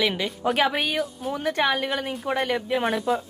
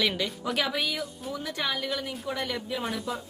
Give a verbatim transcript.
ഉണ്ട്. ഓക്കെ, അപ്പൊ ഈ മൂന്ന് ചാനലുകൾ നിങ്ങൾക്ക് ഇവിടെ ലഭ്യമാണ്. ഇപ്പൊ